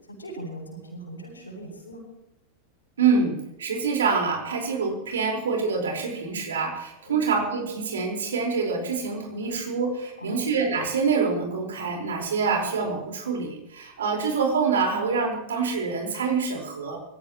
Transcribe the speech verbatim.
像这种我怎么评论？你说舍米斯吗？嗯，实际上啊，拍纪录片或这个短视频时啊，通常会提前签这个知情同意书，明哦，确哪些内容能公开，哪些啊需要模糊处理。呃，制作后呢，还会让当事人参与审核，